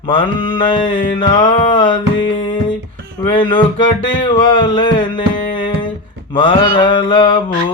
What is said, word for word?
మన్నైనాది వెనుకటి వలెనే మరల